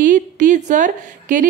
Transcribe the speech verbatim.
की ती जर केली